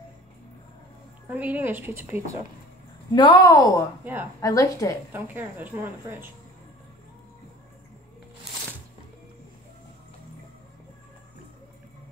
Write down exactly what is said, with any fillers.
I'm eating this pizza pizza. No! Yeah. I licked it. Don't care. There's more in the fridge.